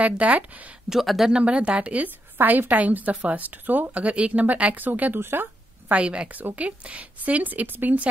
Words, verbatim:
That that जो other number है that is five times the first. सो अगर एक नंबर एक्स हो गया दूसरा five x. Okay, since it's been